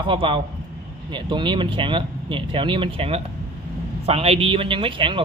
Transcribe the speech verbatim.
ข้อเบาเนี่ยตรงนี้มันแข็งแล้วเนี่ยแถวนี้มันแข็งแล้วฝั่ง ไอ ดี มันยังไม่แข็งหรอก